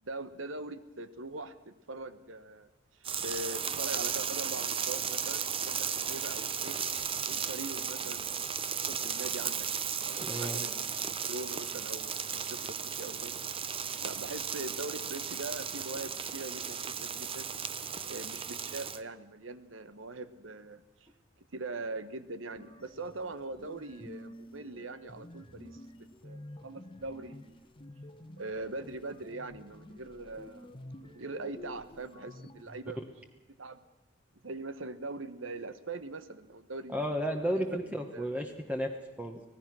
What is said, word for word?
ده ده دوري تروح تتفرج آه، تتفرج على ثلاث اربع ماتشات مثلا وانت في بقى والفريق مثلا في النادي عندك مم. يوم مثلا او تفرق فيه او كده. لا بحس الدوري الفرنسي ده فيه مواهب كتيرة جدا جدا جدا آه، مش متشافة يعني مليان مواهب آه، كتيرة جدا يعني. بس هو طبعا هو دوري آه، ممل يعني على طول باريس بتخلص الدوري آه، بدري بدري يعني من غير آه، من غير اي تعب فاهم. بحس ان اللعيبه مش بتتعب زي مثلا الدوري ال- الاسباني مثلا او الدوري اه لا، الدوري الفرنسي ما الفرنسي بيبقاش فيه تنافس خالص.